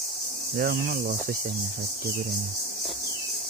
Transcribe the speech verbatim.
Ya memang luas spesialnya saja kurangnya.